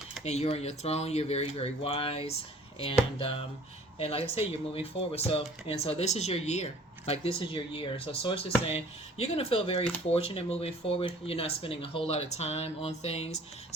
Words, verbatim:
and you're on your throne. You're very, very wise, and um, and like I said, you're moving forward. So and so this is your year. Like this is your year. So Source is saying you're going to feel very fortunate moving forward. You're not spending a whole lot of time on things.